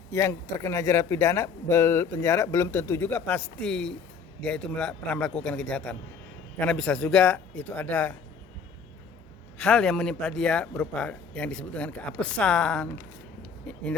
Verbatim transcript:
yang terkena jerat pidana penjara belum tentu juga pasti dia itu pernah melakukan kejahatan. Karena bisa juga itu ada hal yang menimpa dia berupa yang disebut dengan keapesan,